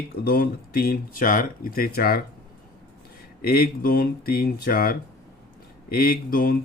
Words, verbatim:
एक दोन तीन चार, इथे चार, एक दोन तीन चार, एक दोन